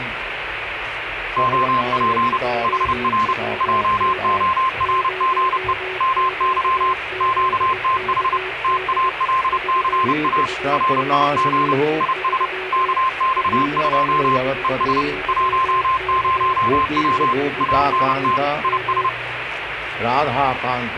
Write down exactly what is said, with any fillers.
सहगना ललिताक्षी विशाखान्वितांश्च हे कृष्ण करुणा सिंधु दीनबंधु जगत्पते गोपीश गोपिका कांत राधा कांत